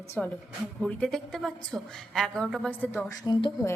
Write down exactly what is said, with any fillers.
চলো ঘড়িতে দেখতে পাচ্ছ এগারোটা বাজতে দশ কিন্তু হয়ে